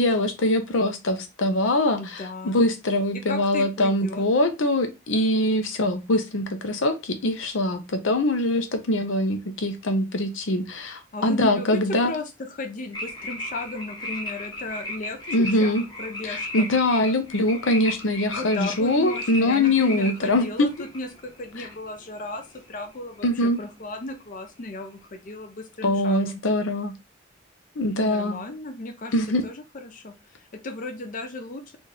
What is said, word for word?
Дело, что я просто вставала, Да. быстро И как ты выпивала их там купила? воду и всё, быстренько кроссовки и шла. Потом уже, чтоб не было никаких там причин. А А вы не да, любите когда просто ходить быстрым шагом, например? Это легче, чем Мгм. пробежка? Да, люблю, конечно, я Вот так вот хожу, можно. но Я, не например, утром. ходила, тут несколько дней была жара, с утра было вообще Мгм. прохладно, классно, я выходила быстрым О, шагом. здорово. Да. Нормально, мне кажется, тоже хорошо. Это вроде даже лучше